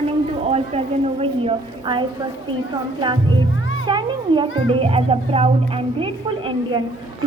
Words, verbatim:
Good morning to all present over here. I, Swasti from class eight, standing here today as a proud and grateful Indian